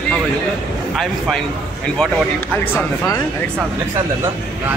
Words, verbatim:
How are you? I'm fine. And what about you? Alexander. Fine? Alexander. Alexander, no?